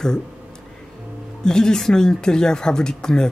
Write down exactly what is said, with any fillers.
イギリスのインテリアファブリックメーカー